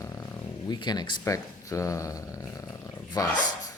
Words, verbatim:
we can expect uh, vast